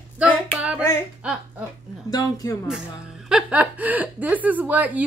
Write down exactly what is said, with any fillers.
Go, hey, Barbara. Hey. Uh, oh, no. Don't kill my vibe. This is what you